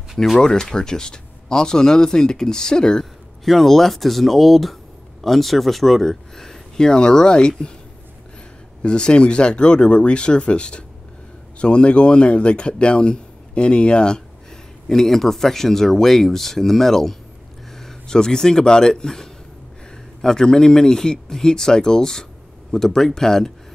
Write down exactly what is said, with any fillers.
new rotors purchased. Also, another thing to consider, here on the left is an old unsurfaced rotor. Here on the right is the same exact rotor but resurfaced. So when they go in there, they cut down any uh, any imperfections or waves in the metal. So if you think about it, after many many heat heat cycles with the brake pad,